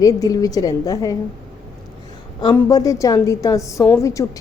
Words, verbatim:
ਇਹ ਦਿਲ ਵਿੱਚ ਰਹਿੰਦਾ ਹੈ। ਅੰਬਰ ਤੇ ਚਾਂਦੀ ਤਾਂ ਸੌਂ ਵੀ ਝੂਠੀ